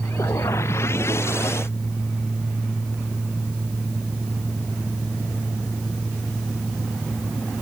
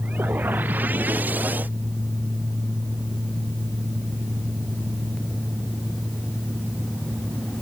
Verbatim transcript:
(no speech)